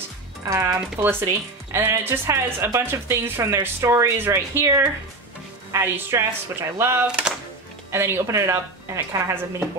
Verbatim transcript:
um, Felicity. And then it just has a bunch of things from their stories right here. Addie's dress, which I love. And then you open it up and it kind of has a mini